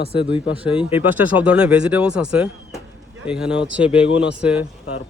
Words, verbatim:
আছে দুই পাশেই। এই পাশে সব ধরনের ভেজিটেবলস আছে। এখানে হচ্ছে বেগুন আছে, তারপর